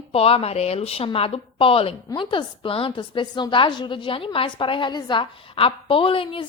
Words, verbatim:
pó amarelo chamado pólen. Muitas plantas precisam da ajuda de animais para realizar a polinização.